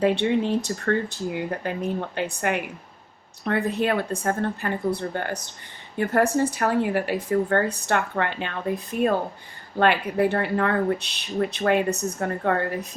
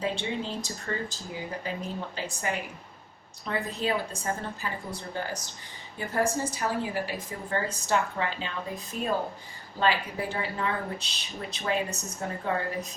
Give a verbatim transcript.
they do need to prove to you that they mean what they say. Over here with the Seven of Pentacles reversed, your person is telling you that they feel very stuck right now. They feel like they don't know which which way this is going to go. They